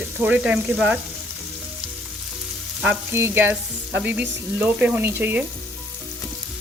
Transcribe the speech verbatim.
थोड़े टाइम के बाद आपकी गैस अभी भी लो पे होनी चाहिए।